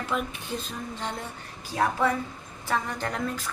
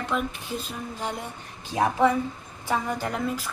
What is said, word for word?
आपण खिसून झालं की आपण चांगलं त्याला मिक्स